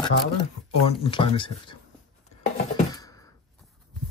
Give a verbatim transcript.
Karte und ein kleines Heft.